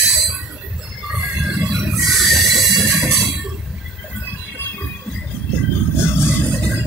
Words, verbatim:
(no speech)